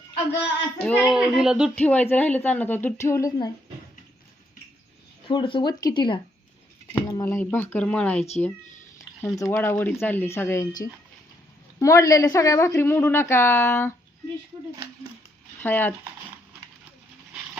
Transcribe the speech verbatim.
हिला दूध ठेवायचं राहिलं चालणार, दूध ठेवलंच नाही. थोडस वत की तिला. त्याला मला ही भाकर मळायची आहे. ह्यांचं वडावडी चालली सगळ्यांची. मोडलेले सगळ्या भाकरी मोडू नका. हयात